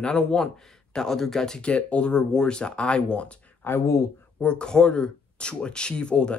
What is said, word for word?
And I don't want that other guy to get all the rewards that I want. I will work harder to achieve all that.